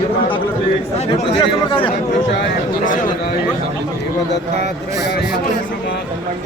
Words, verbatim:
देवदत्तात्रेयाय नमः।